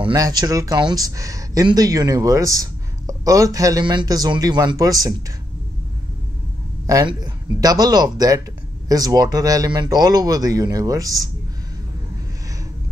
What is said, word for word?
natural counts in the universe, earth element is only one percent, and double of that is water element all over the universe.